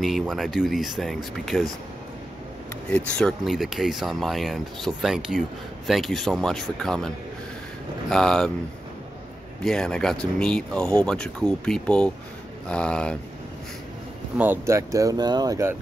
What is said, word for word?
me when I do these things, because it's certainly the case on my end. So thank you. Thank you so much for coming. Um, yeah, and I got to meet a whole bunch of cool people. Uh, I'm all decked out now. I got